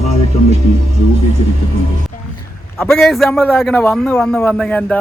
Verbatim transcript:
Committee രൂപീകരിച്ചിട്ടുണ്ട്. അപ്പൊ case നമ്മളിതാക്കണ വന്ന് വന്ന് വന്നെങ്കിൽ എന്താ